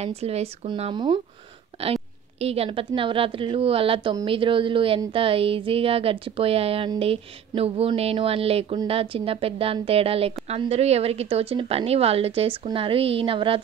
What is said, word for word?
డ్యాన్సులు వేసుకున్నాము. ఈ గణపతి నవరాత్రులు అలా తొమ్మిది రోజులు ఎంత ఈజీగా గడిచిపోయాయండి. నువ్వు నేను అని లేకుండా, చిన్న పెద్ద అని తేడా లేకుండా అందరూ ఎవరికి తోచిన పని వాళ్ళు చేసుకున్నారు. ఈ నవరాత్రి